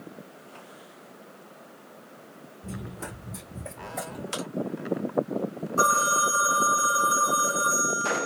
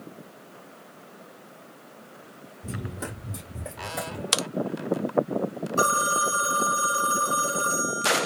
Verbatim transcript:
(no speech)